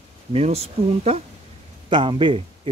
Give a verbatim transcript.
meno spunta, tambe